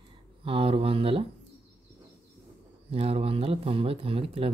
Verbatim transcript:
ఆరు వందల ఆరు వందల తొంభై తొమ్మిది కిలోమీటర్లు.